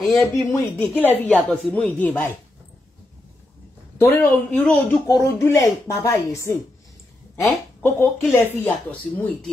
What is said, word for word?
ìyẹn bí Muyideen kí lẹ fi yàtọ̀ sí Muyideen báyìí torí irú ojú koro ojú lẹ ń pa báyìí sí ẹ kókó kí lẹ fi yàtọ̀ sí Muyideen.